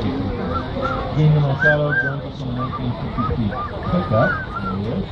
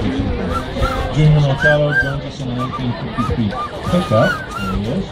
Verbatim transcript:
Dzień Marszałek, rządzi się na pięć. Kto tak?